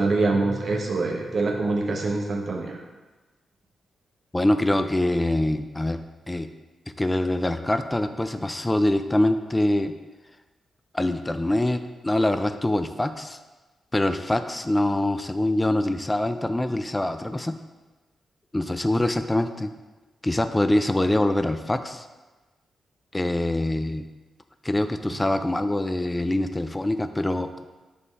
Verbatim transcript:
digamos, eso de, de la comunicación instantánea? Bueno, creo que, a ver, eh, es que desde las cartas después se pasó directamente al internet. No, la verdad estuvo el fax, pero el fax no, según yo, no utilizaba internet, utilizaba otra cosa. No estoy seguro exactamente. Quizás podría, se podría volver al fax. Eh, creo que esto usaba como algo de líneas telefónicas, pero